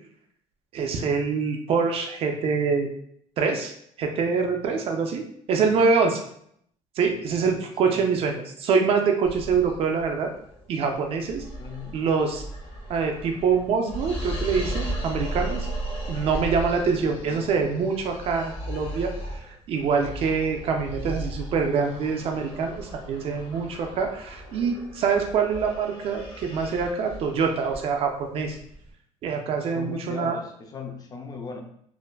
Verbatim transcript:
Es el Porsche G T tres, G T R tres, algo así. Es el nueve once. ¿Sí? Ese es el coche de mis sueños. Soy más de coches europeos, la verdad, y japoneses. Los eh, tipo Mosswood, creo que le dicen, americanos, no me llaman la atención. Eso se ve mucho acá en Colombia. Igual que camionetas así súper grandes americanas, también se ven mucho acá. Y ¿sabes cuál es la marca que más se ve acá? Toyota, o sea, japonés. Eh, acá se ve Son muy mucho la... fiables y son, son muy buenos.